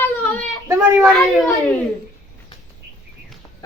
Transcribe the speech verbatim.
તમારી વારી.